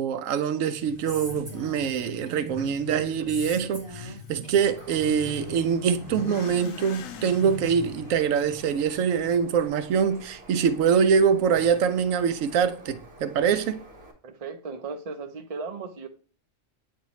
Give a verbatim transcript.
a dónde sitio me recomienda ir y eso. Es que eh, en estos momentos tengo que ir y te agradecería esa información y si puedo llego por allá también a visitarte. ¿Te parece? Perfecto, entonces así quedamos y yo